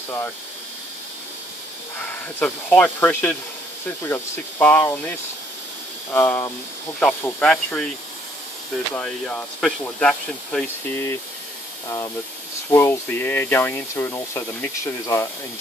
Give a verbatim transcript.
So it's a high pressured, since we got six bar on this, um, hooked up to a battery. There's a uh, special adaptation piece here um, that swirls the air going into, and also the mixture. There's a